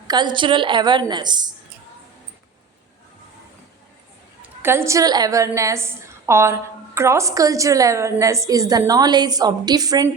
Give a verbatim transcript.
Cultural awareness. Cultural awareness or cross-cultural awareness is the knowledge of different